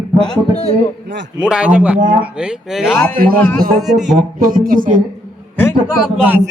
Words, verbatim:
মুড়ায় যাবো